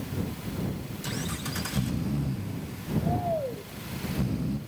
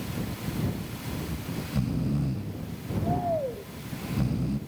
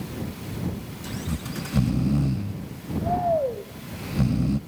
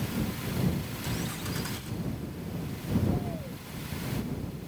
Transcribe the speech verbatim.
(no speech)